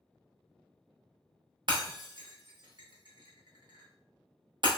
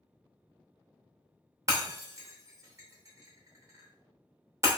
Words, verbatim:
(no speech)